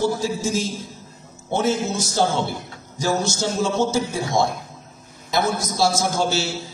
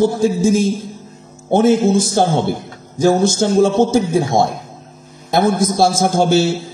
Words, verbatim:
প্রত্যেক দিনই অনেক অনুষ্ঠান হবে, যে অনুষ্ঠানগুলো প্রত্যেক দিন হয়, এমন কিছু কনসার্ট হবে,